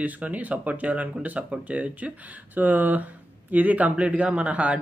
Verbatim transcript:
తీసుకొని సపోర్ట్ చేయాలనుకుంటే సపోర్ట్ చేయొచ్చు. సో ఇది కంప్లీట్గా మన హార్డ్